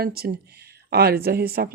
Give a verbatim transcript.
için arıza hesap